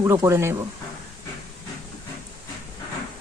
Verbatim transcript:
গুঁড়ো করে নেব।